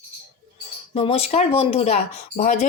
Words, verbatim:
নমস্কার বন্ধুরা, ভজন